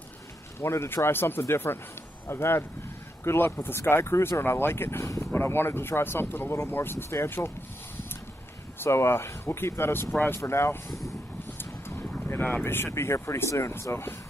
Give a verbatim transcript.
Wanted to try something different. I've had good luck with the Sky Cruiser and I like it, but I wanted to try something a little more substantial. So uh, we'll keep that a surprise for now. And um, it should be here pretty soon. So